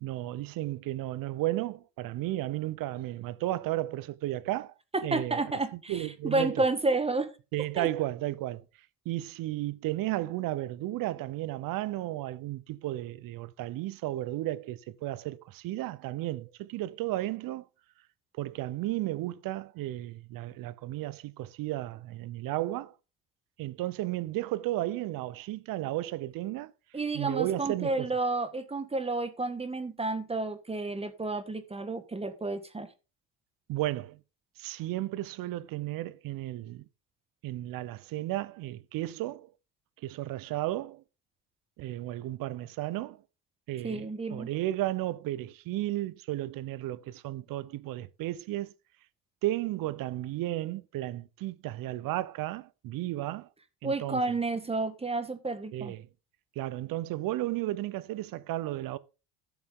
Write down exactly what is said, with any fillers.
no, dicen que no, no es bueno para mí, a mí nunca me mató hasta ahora, por eso estoy acá. Eh, así que le Buen comento, consejo. eh, tal cual, tal cual. Y si tenés alguna verdura también a mano, algún tipo de, de hortaliza o verdura que se pueda hacer cocida, también. Yo tiro todo adentro porque a mí me gusta eh, la, la comida así cocida en, en el agua. Entonces me dejo todo ahí en la ollita, en la olla que tenga, Y y me voy digamos, a ¿con hacer mis qué cosas. lo, y con qué lo voy condimentando, que le puedo aplicar o que le puedo echar? Bueno, siempre suelo tener en el, en la alacena eh, queso, queso rallado eh, o algún parmesano, Sí, eh, dime. orégano, perejil, suelo tener lo que son todo tipo de especies. Tengo también plantitas de albahaca viva, Uy, con entonces, eso queda súper rico. eh, claro, entonces vos lo único que tenés que hacer es sacarlo de la olla